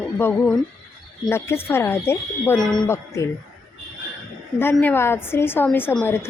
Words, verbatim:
बघून नक्कीच फराळ ते बनवून बघतील. धन्यवाद. श्री स्वामी समर्थ.